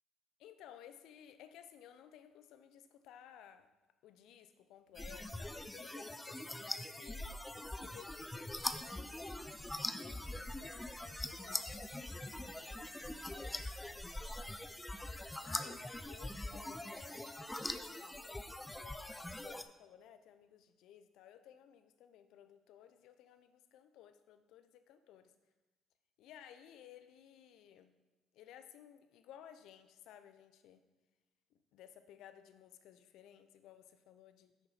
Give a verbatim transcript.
Então, esse é que assim, eu não tenho costume de escutar o disco completo, sabe? Eu sou mais assim de ouvir trechinhos e tal. Igual você falou, né? Tem amigos D Js e tal. Eu tenho amigos também, produtores, e eu tenho amigos cantores, produtores e cantores. E aí ele ele é assim, igual a gente, sabe? A gente dessa pegada de músicas diferentes, igual você falou, de